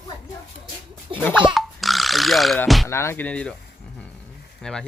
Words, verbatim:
เยอะเลยล่ะน้านั่งกินดีๆดูในมา